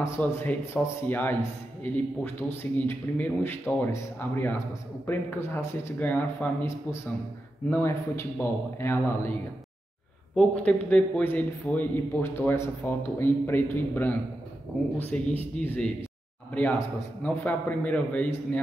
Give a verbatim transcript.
Nas suas redes sociais, ele postou o seguinte: primeiro um stories, abre aspas, o prêmio que os racistas ganharam foi a minha expulsão. Não é futebol, é a La Liga. Pouco tempo depois ele foi e postou essa foto em preto e branco, com os seguintes dizeres, abre aspas, não foi a primeira vez nem a